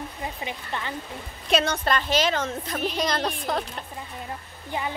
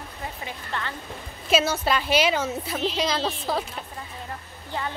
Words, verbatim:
refrescante. Que nos trajeron también sí, a nosotros. Nos trajeron. Ya